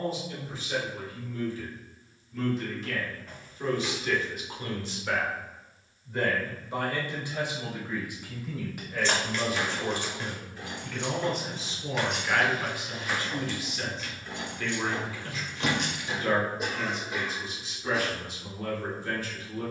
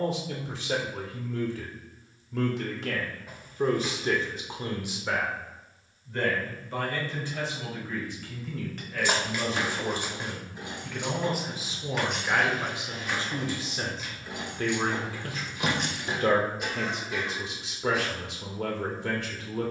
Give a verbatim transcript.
Almost imperceptibly he moved it, moved it again, froze stiff as Clune spat. Then, by infinitesimal degrees, continued to edge the muzzle towards Clune. He could almost have sworn, guided by some intuitive sense, that they were in the country. The dark, tense face was expressionless from whatever it ventured to look